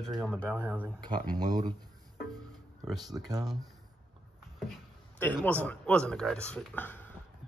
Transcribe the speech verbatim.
On the bell housing. Cotton welded. The rest of the car. It wasn't wasn't the greatest fit.